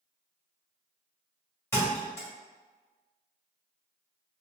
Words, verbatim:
(no speech)